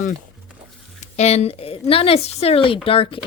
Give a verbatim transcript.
and not necessarily dark